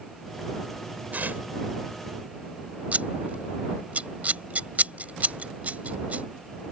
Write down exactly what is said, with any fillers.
(no speech)